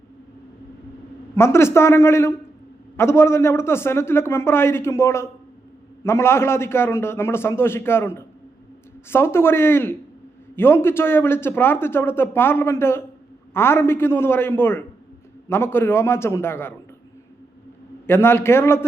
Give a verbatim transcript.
മന്ത്രിസ്ഥാനങ്ങളിലും അതുപോലെ തന്നെ അവിടുത്തെ സെനറ്റിലൊക്കെ മെമ്പറായിരിക്കുമ്പോൾ നമ്മൾ ആഹ്ലാദിക്കാറുണ്ട്, നമ്മൾ സന്തോഷിക്കാറുണ്ട്. സൗത്ത് കൊറിയയിൽ യോങ്കിച്ചോയെ വിളിച്ച് പ്രാർത്ഥിച്ച് അവിടുത്തെ പാർലമെൻറ്റ് ആരംഭിക്കുന്നു എന്ന് പറയുമ്പോൾ നമുക്കൊരു രോമാഞ്ചമുണ്ടാകാറുണ്ട്. എന്നാൽ കേരളത്തിൽ